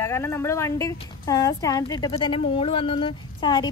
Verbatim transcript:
കാരണം നമ്മൾ വണ്ടി സ്റ്റാൻഡിലിട്ടപ്പോൾ തന്നെ മോള് വന്നൊന്ന് ചാരി